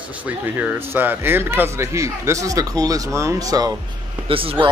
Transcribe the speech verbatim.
to sleep in here. It's sad. And because of the heat. This is the coolest room, so this is where